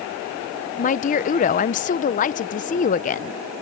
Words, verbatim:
My dear Udo, I'm so delighted to see you again.